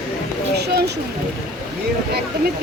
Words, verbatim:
ভীষণ সুন্দর, একদমই